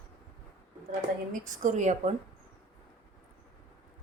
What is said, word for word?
तर आता हे मिक्स करूया आपण.